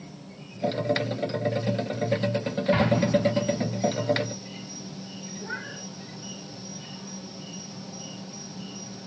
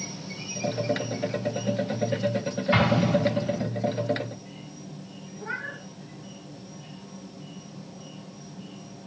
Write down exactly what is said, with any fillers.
(no speech)